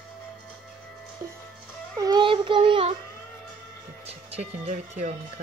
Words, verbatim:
Hep kanıyor. Çekince bitiyor onun kanı.